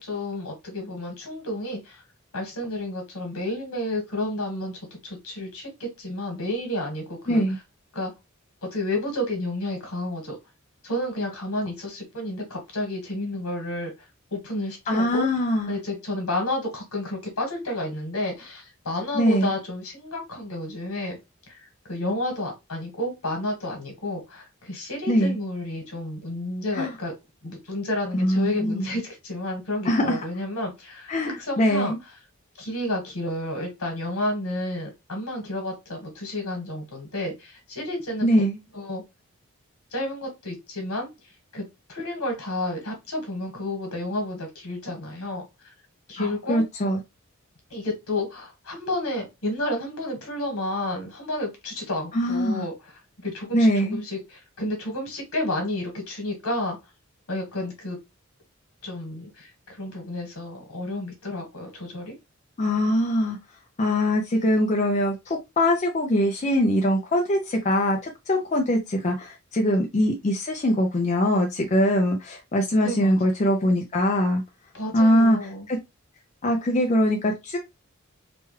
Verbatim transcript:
좀 어떻게 보면 충동이 말씀드린 것처럼 매일매일 그런다면 저도 조치를 취했겠지만 매일이 아니고 그 네. 그러니까 어떻게 외부적인 영향이 강한 거죠. 저는 그냥 가만히 있었을 뿐인데 갑자기 재밌는 거를 오픈을 시키라고. 근데 아. 이제 저는 만화도 가끔 그렇게 빠질 때가 있는데 네. 만화보다 좀 심각한 게 요즘에 그 영화도 아- 아니고 만화도 아니고 그 네. 시리즈물이 좀 문제가 그러니까 무- 문제라는 게 저에게 음. 문제겠지만 그런 게 있더라고요. 왜냐면 특성상 네. 길이가 길어요. 일단 영화는 암만 길어봤자 뭐 두 시간 정도인데 시리즈는 네. 보통 짧은 것도 있지만 그 풀린 걸 다 합쳐보면 그거보다 영화보다 길잖아요. 아, 길고 그렇죠. 이게 또 한 번에 옛날엔 한 번에 풀려만 한 번에 주지도 아, 않고 이게 조금씩 네. 조금씩 근데 조금씩 꽤 많이 이렇게 주니까 아, 약간 그 좀 그런 부분에서 어려움이 있더라고요, 조절이. 아. 아, 지금 그러면 푹 빠지고 계신 이런 콘텐츠가 특정 콘텐츠가 지금 이 있으신 거군요. 지금 네, 말씀하시는 맞, 걸 들어보니까. 아 맞아요. 그 아 그게 그러니까 쭉